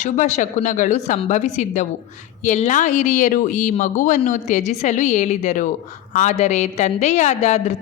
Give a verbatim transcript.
ಶುಭ ಶಕುನಗಳು ಸಂಭವಿಸಿದ್ದವು. ಎಲ್ಲ ಹಿರಿಯರು ಈ ಮಗುವನ್ನು ತ್ಯಜಿಸಲು ಹೇಳಿದರು. ಆದರೆ ತಂದೆಯಾದ ಧೃತ